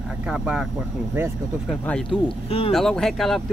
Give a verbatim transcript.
acabar com a conversa, que eu tô ficando por causa de tu, hum. dá logo um recado lá pro teu